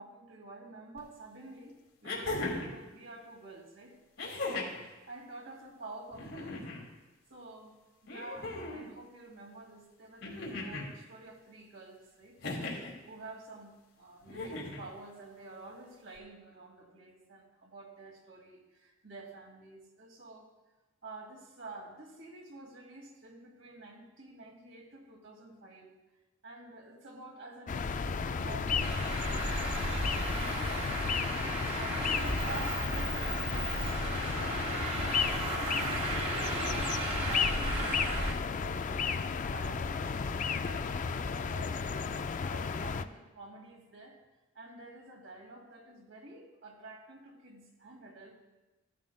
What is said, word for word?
talking to you, I remember suddenly we are two girls, right? I thought of the power of So, now, I hope you remember this. There was a story of three girls, right? Who have some uh, unique powers and they are always flying around the place and about their story, their families. Uh, So, uh, this uh, this series was released in between nineteen ninety-eight to two thousand five, and it's about as I comedy is there, and there is a dialogue that is very attractive to kids and adults.